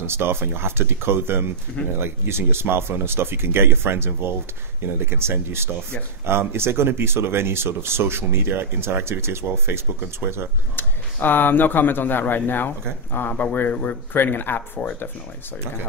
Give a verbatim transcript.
and stuff, and you'll have to decode them. Mm-hmm. You know, like using your smartphone and stuff, you can get your friends involved. You know, they can send you stuff. Yes. Um, is there going to be sort of any sort of social media interactivity as well, Facebook and Twitter? Um, no comment on that right now. Okay. Uh, but we're we're creating an app for it definitely, so you okay. can have